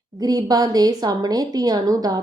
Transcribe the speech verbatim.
ਗਰੀਬਾਂ ਦੇ ਸਾਹਮਣੇ ਧੀਆਂ ਨੂੰ ਦਾਤ